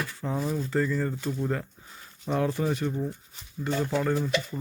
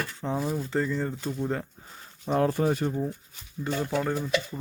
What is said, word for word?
സാധനം വൃത്തിയാക്കി കഴിഞ്ഞാൽ എടുത്ത് വെക്കൂല, അത് അവിടെ തന്നെ വെച്ചിട്ട് പോവും. ഇത് അവിടെ ഇരുന്നിട്ട് ഫുൾ